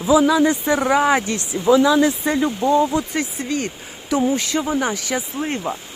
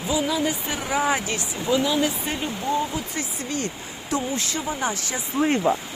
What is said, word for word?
Вона несе радість, вона несе любов у цей світ, тому що вона щаслива.